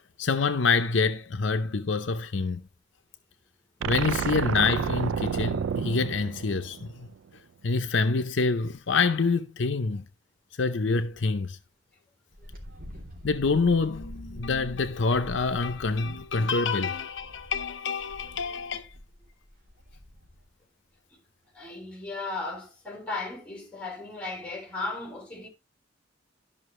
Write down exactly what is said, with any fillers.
Someone might get hurt because of him. When he see a knife in kitchen, he get anxious. And his family say, "Why do you think such weird things?" They don't know that the thought are uncontrollable. Uh, yeah, sometimes it's happening like that. Harm O C D